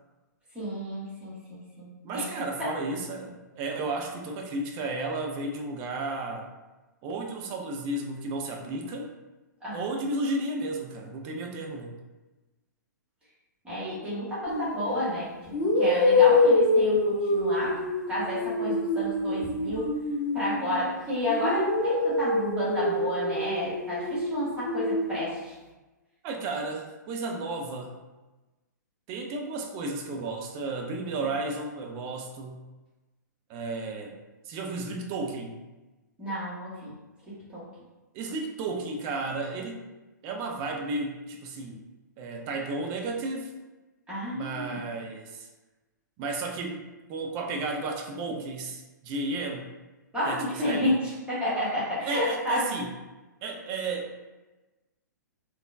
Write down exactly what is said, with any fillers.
Sim, sim, sim, sim. Mas, cara, fora Tá. isso, é, eu acho que toda crítica a ela vem de um lugar ou de um saudosismo que não se aplica, ou de Aham. misoginia mesmo, cara. Não tem meio termo, não. É, e tem muita banda boa, né? Tipo, que é legal que eles tenham continuado, trazer essa coisa dos anos dois mil pra agora, porque agora não tem tanta banda boa, né? Tá difícil de lançar coisa que preste. Ai, cara, coisa nova. Tem, tem algumas coisas que eu gosto. Uh, Bring Me the Horizon, eu gosto. É, você já ouviu Sleep Token? Não, não ouvi. Sleep Talking. Sleep Token, cara, ele é uma vibe meio, tipo assim, é, Type O Negative, Ah, mas. Mas só que com, com a pegada do Arctic Monkeys, de A M, que é nossa, tipo, sabe? diferente. É, é assim. É, é,